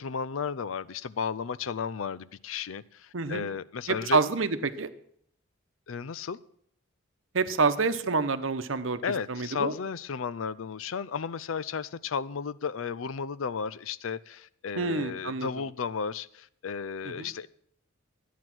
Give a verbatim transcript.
enstrümanlar da vardı. İşte, bağlama çalan vardı bir kişi. Hı hı. Eee, Hep mesela re sazlı mıydı peki? Eee, nasıl? Hep sazlı enstrümanlardan oluşan bir orkestra Evet, mıydı sazlı bu? enstrümanlardan oluşan ama mesela içerisinde çalmalı da, eee, vurmalı da var, işte, Hımm, eee, davul anladım. da var, Hı eee, hı. işte